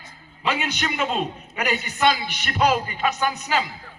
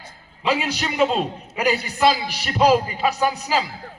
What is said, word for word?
Mangin shim gabu kada hikisan shipau ki khasan snam